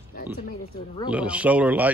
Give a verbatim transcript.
That's a tomato, so the real little well. solar light